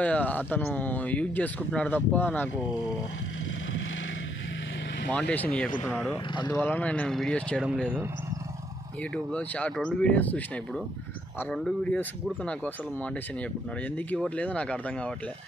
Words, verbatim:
అతను యూజ్ చేసుకుంటున్నాడు తప్ప నాకు మానిటైజేషన్ ఇవ్వకుంటున్నాడు. అందువలన నేను వీడియోస్ చేయడం లేదు. యూట్యూబ్లో షార్ట్ రెండు వీడియోస్ చూసిన. ఇప్పుడు ఆ రెండు వీడియోస్ కూడా నాకు అసలు మానిటైజేషన్ ఇవ్వకుంటున్నాడు. ఎందుకు ఇవ్వట్లేదో నాకు అర్థం కావట్లేదు.